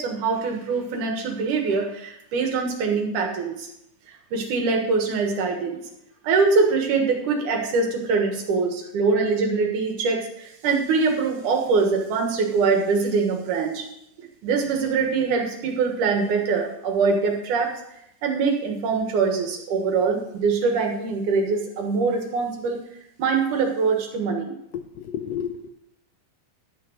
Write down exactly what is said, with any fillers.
on how to improve financial behavior based on spending patterns, which feel like personalized guidance. I also appreciate the quick access to credit scores, loan eligibility checks, and pre approved offers that once required visiting a branch. This visibility helps people plan better, avoid debt traps, and make informed choices. Overall, digital banking encourages a more responsible, mindful approach to money.